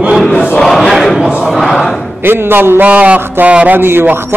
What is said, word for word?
كل صانع وصنعة. إن الله اختارني واختار